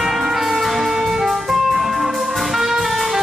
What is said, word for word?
(no speech)